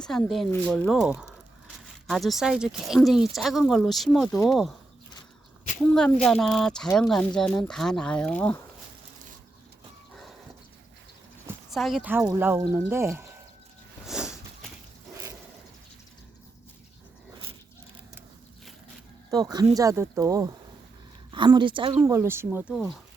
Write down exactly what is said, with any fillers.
산된 걸로 아주 사이즈 굉장히 작은 걸로 심어도 홍감자나 자연감자는 다 나요. 싹이 다 올라오는데 또 감자도 또 아무리 작은 걸로 심어도